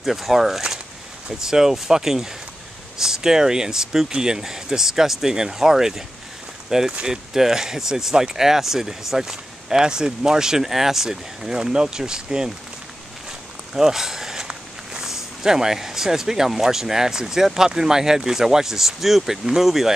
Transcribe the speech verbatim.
of horror. It's so fucking scary and spooky and disgusting and horrid that it, it uh, it's it's like acid. It's like acid, Martian acid. You know, melt your skin. Ugh. So anyway, speaking of Martian acid, see, that popped into my head because I watched this stupid movie like